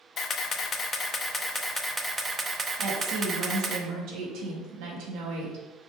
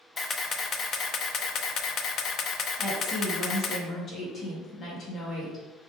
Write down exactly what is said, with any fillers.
At sea, Wednesday, March eighteenth, nineteen oh eight.